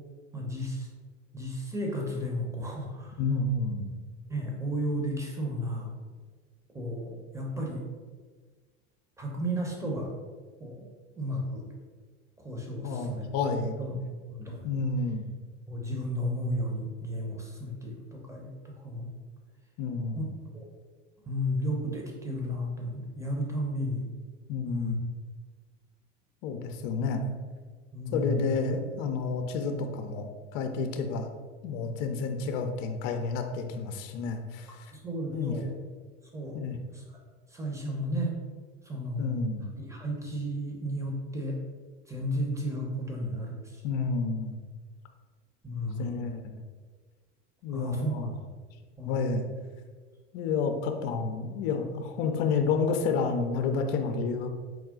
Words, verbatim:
まあ、実、実生活でもこうん。う、ね、応用できそうな、こう、やっぱり巧みな人が、こう、うまく交渉をあ、進めて、はい。どんどんどんどんうん。こう自分の思うようにゲームを進めていくとかいうところも、うん。本当、うん、よくできてるなと思って、やるたんびに、うん。うん、そうですよね。うそれん、で、あの、地図とかも変えていけば、もう全然違う展開になっていきますしね。そうええ、ええ、そう、さ最初のね、その、うん。配配置によって全然違うことになるうし、ん。うん、ええ、いやああ、そうなんー、はい。いや、カタン、いや、本当にロングセラーになるだけの理由